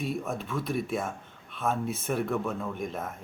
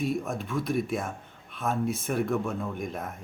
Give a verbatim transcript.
किती अद्भुतरित्या हा निसर्ग बनवलेला आहे.